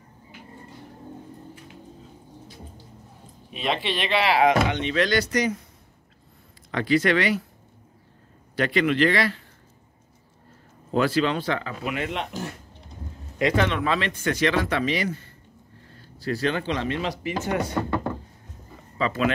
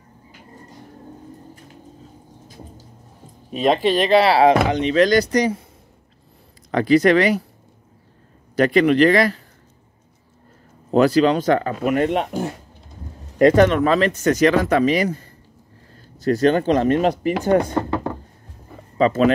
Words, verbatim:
Y ya que llega a, al nivel este, aquí se ve, ya que nos llega, ahora sí vamos a, a ponerla. Estas normalmente se cierran también, se cierran con las mismas pinzas para poner